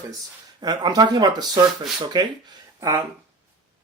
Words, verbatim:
Uh, I'm talking about the surface, okay? Um,